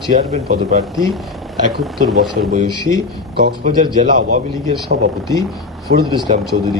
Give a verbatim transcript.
Chairman পদপ্রার্থী একাত্তর বছর বয়সী কক্সবাজার জেলা আওয়ামী লীগের সভাপতি ফরিদুল ইসলাম চৌধুরী।